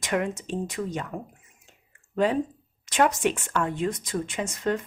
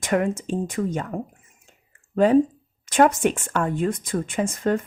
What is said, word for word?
turned into yang. When chopsticks are used to transfer